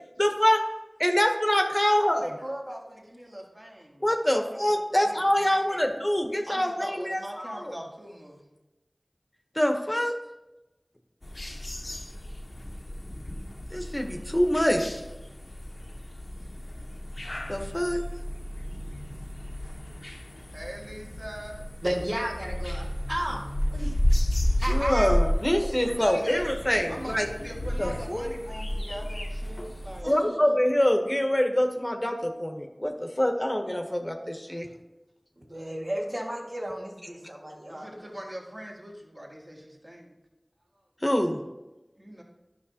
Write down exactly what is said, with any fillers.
The fuck? And that's what I call her. What the fuck? That's all y'all want to do. Get y'all lame ass on. The fuck? This should be too much. The fuck? Hey, Lisa. But y'all gotta go. Oh. Bro, this shit so irritating. Like, what the fuck? I'm over here getting ready to go to my doctor appointment. What the fuck? I don't give a fuck about this shit. Baby, every time I get on this, get somebody else. You should have took one of your friends with you while they say she stank. Who? You know.